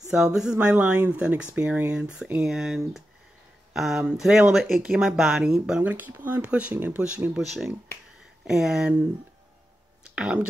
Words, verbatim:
So this is my Lion's Den experience, and um, today I'm a little bit achy in my body, but I'm going to keep on pushing and pushing and pushing. And I'm just